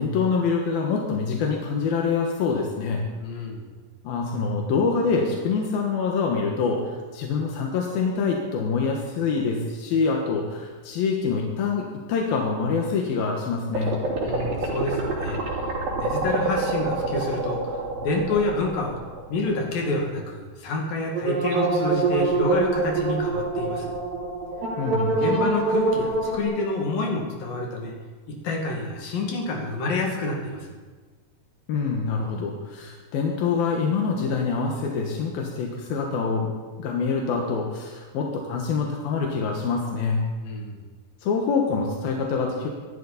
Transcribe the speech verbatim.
伝統の魅力がもっと身近に感じられやすそうですね。うん。あ、その動画で職人さんの技を見ると自分も参加してみたいと思いやすいですし、あと地域の一体一体感も生まれやすい気がしますね。うん、そうですよね。デジタル発信が普及すると、伝統や文化を見るだけではなく、参加や体験を通じて広がる形に変わっています。うん。現場の空気や作り手の思いも伝わるため、一体感や親近感が生まれやすくなっています。うん、なるほど。伝統が今の時代に合わせて進化していく姿をが見えると、あともっと関心も高まる気がしますね。うん。双方向の伝え方が